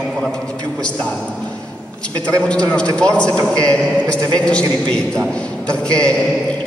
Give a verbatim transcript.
ancora di più quest'anno. Ci metteremo tutte le nostre forze perché questo evento si ripeta, perché